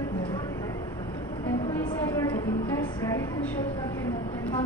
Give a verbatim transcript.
And please have your boarding pass ready to show document.